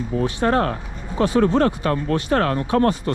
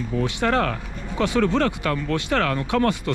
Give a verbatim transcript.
探したら、僕はそれ部落探訪したら、あのカマスと